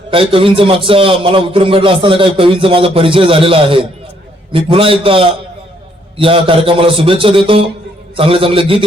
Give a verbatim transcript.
काही कवींचं मागचा मला विक्रमगडला असताना काही कवींचा माझा परिचय झालेला आहे. मी पुन्हा एकदा या कार्यक्रमाला शुभेच्छा देतो. चांगले चांगले गीत